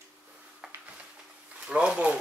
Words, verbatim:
Global